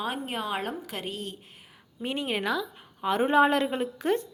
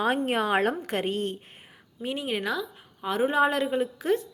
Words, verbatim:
ஞாஞாலம் கரி. Meaning என்னன்னா, அருளாளர்களுக்கு